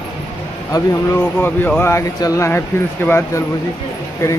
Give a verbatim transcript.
अभी हम लोगों को अभी और आगे चलना है, फिर उसके बाद जलपूरी करेंगे।